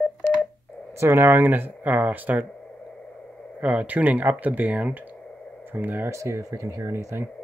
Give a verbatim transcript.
So now I'm going to uh, start uh, tuning up the band from there, see if we can hear anything.